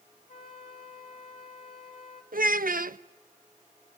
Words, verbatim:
Mama.